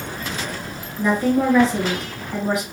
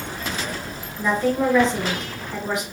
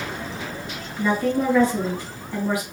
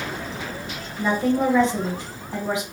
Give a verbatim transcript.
Nothing more resolute and more